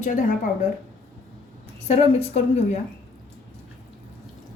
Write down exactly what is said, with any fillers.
धणा powder सर्व mix करून घेऊया.